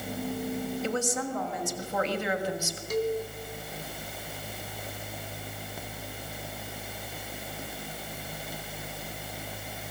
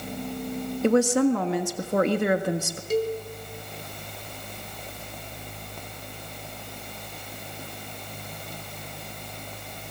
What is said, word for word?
It was some moments before either of them spoke.